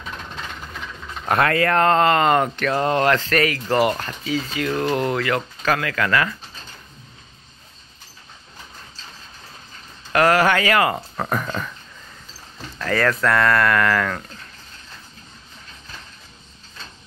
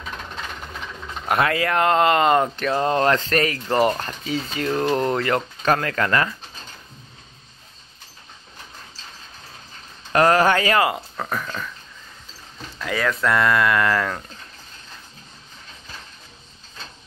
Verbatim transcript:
おはよう。今日は生後はちじゅうよっかめかな。おはよう。あやさん。